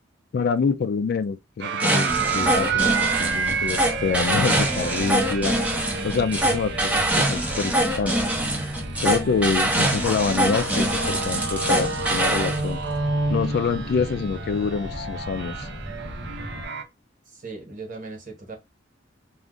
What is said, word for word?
Para mí, por lo menos, porque sí, es una cuestión bien divertida, ¿no? La parrilla, o sea, muchísimas cosas que son súper importantes. Creo que, por ejemplo, la vanidad sí es importante para que una relación no solo empiece, sino que dure muchísimos años. Sí, yo también estoy total.